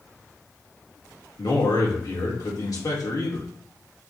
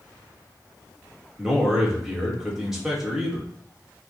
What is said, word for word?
Nor, it appeared, could the inspector either.